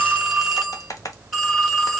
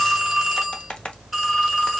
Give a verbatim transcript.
(no speech)